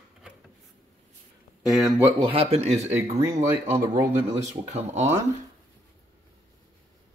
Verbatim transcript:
And what will happen is a green light on the roll limitless will come on.